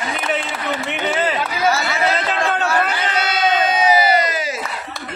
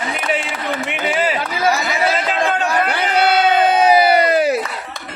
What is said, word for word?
தண்ணியில இருக்கும் மீன்